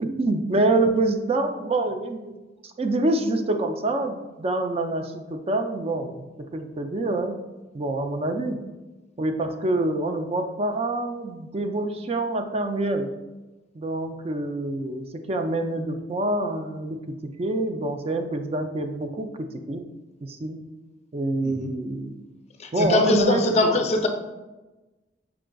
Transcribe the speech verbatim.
Mais le président, bon, il, il dirige juste comme ça, dans l'anarchie totale, bon, c'est ce que je peux dire, hein. Bon, à mon avis. Oui, parce que on ne voit pas d'évolution matérielle. Donc, euh, ce qui amène de fois euh, de critiquer, bon, c'est un président qui est beaucoup critiqué ici. Et, bon, C'est un président, c'est un, pré- c'est un